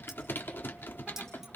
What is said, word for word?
(no speech)